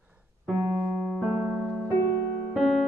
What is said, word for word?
(no speech)